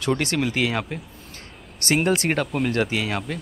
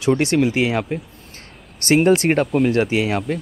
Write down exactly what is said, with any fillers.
छोटी सी मिलती है यहाँ पे। सिंगल सीट आपको मिल जाती है यहाँ पे।